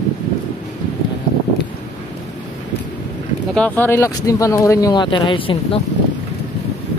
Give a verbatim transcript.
Nakaka-relax din panoorin yung water hyacinth, no?